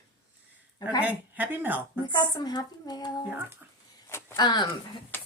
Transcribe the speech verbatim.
Okay. okay. Happy mail. Let's... We've got some happy mail. Yeah. Um,